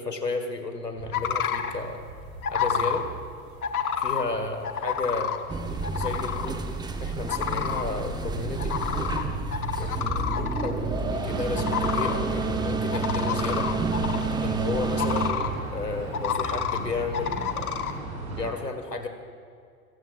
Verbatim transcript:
فشوية في قلنا بنعملها في كحاجة زيادة فيها حاجة زي احنا مسمينها كوميونيتي أو كده رسم كبير ممكن نعمله زيادة إن هو مثلا آه، لو في حد بيعمل بيعرف يعمل حاجة